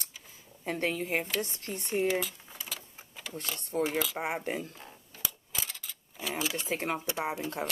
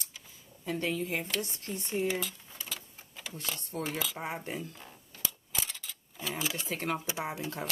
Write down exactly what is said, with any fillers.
And then you have this piece here, which is for your bobbin. And I'm just taking off the bobbin cover.